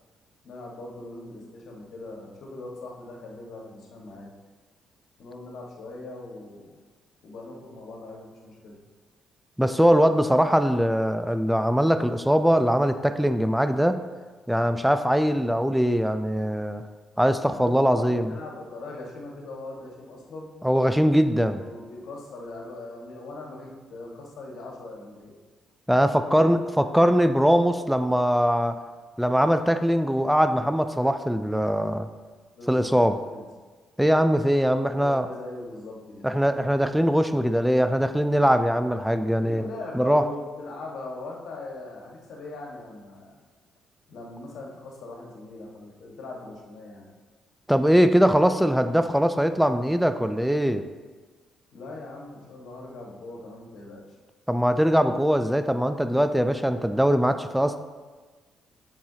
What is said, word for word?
نلعب برضه جزء بلاي ستيشن وكده. شوف الواد صاحبي ده خليه يلعب بلاي ستيشن معايا، ونقعد نلعب شوية و... وبقى نخرج مع بعض عادي مفيش مشكلة. بس هو الواد بصراحة اللي اللي عمل لك الإصابة، اللي عمل التاكلينج معاك ده، يعني مش عارف عيل أقول إيه يعني. عايز استغفر الله العظيم. بيلعب بطريقة غشيمة كده، هو واد غشيم أصلا هو غشيم جدا. وبيكسر يعني. يعني وانا لما جيت كسر يجي عشرة قبل كده. يعني فكرني فكرني براموس لما لما عمل تاكلينج وقعد محمد صلاح في ال- في الإصابة. بالظبط كده. ايه يا عم، في ايه يا عم؟ هو ده احنا زيه بالظبط كده. احنا احنا داخلين غشم كده ليه؟ احنا داخلين نلعب يا عم الحاج يعني. لعب بالراحة. وبتلعبها، هو انت هتكسب ايه يعني لما لما مثلا تخسر واحد زميلك ولا تلعب بغشومية يعني. طب ايه كده؟ خلاص الهداف خلاص هيطلع من ايدك ولا ايه؟ لا يا عم ان شاء الله هرجع بقوة كمان متقلقش. طب ما هترجع بقوة ازاي؟ طب ما انت دلوقتي يا باشا انت الدوري ما عادش فيه اصلا.